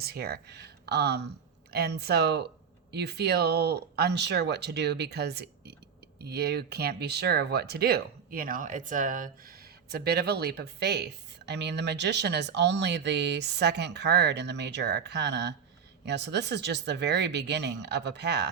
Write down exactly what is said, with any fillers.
here. Um, and so you feel unsure what to do because you can't be sure of what to do. You know, it's a, it's a bit of a leap of faith. I mean, the Magician is only the second card in the Major Arcana, you know, so this is just the very beginning of a path.